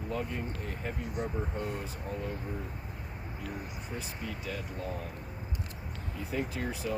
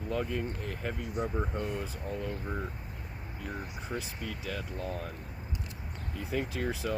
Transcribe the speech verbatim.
lugging a heavy rubber hose all over your crispy dead lawn. You think to yourself,